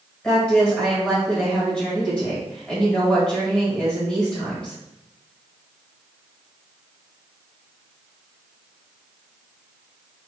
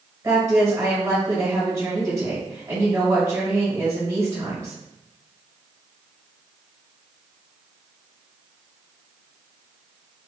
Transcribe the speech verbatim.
Fact is, I am likely to have a journey to take, and you know what journeying is in these times.